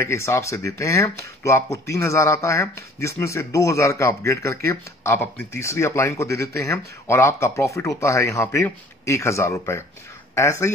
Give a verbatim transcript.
के हिसाब से देते हैं तो आपको तीन हजार आता है, जिसमें से दो हजार का अपग्रेड करके आप अपनी तीसरी अपलाइन को दे देते हैं और आपका प्रॉफिट होता है यहाँ पे एक हजार रुपए। ऐसे ही